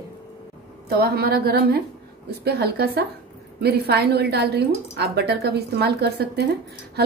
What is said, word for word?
तवा हमारा गरम है, उस पर हल्का सा मैं रिफाइंड ऑयल डाल रही हूँ। आप बटर का भी इस्तेमाल कर सकते हैं।